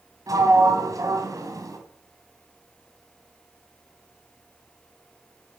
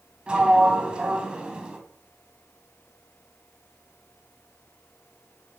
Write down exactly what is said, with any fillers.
(no speech)